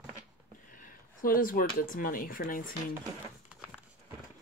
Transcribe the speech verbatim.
So it is worth its money for nineteen.